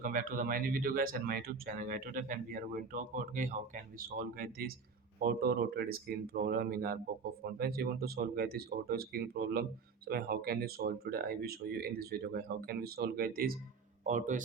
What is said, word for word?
Welcome back to the my new video guys and my YouTube channel guys. Today friend we are going to talk about guys how can we solve guys this auto rotate screen problem in our Poco phone. Friends, you want to solve guys this auto screen problem, so how can we solve today? I will show you in this video guys how can we solve guys this auto